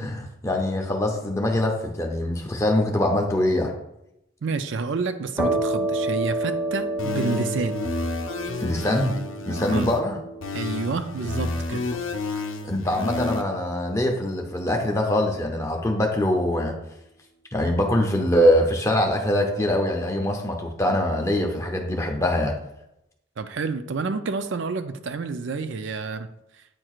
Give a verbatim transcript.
يعني خلصت دماغي لفت، يعني مش متخيل ممكن تبقى عملته ايه يعني. ماشي هقول لك بس ما تتخضش، هي فتة باللسان. لسان؟ لسان اه البقرة؟ ايوه بالظبط كده. انت عامة انا أنا ليا في, ال- في الاكل ده خالص، يعني انا على طول باكله. يعني باكل في ال- في الشارع الاكل ده كتير قوي، يعني اي مصمت وبتاع انا ليا في الحاجات دي بحبها يعني. طب حلو، طب انا ممكن اصلا اقول لك بتتعمل ازاي هي.